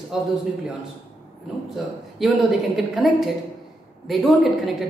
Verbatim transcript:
of those nucleons. You know, so even though they can get connected, they don't get connected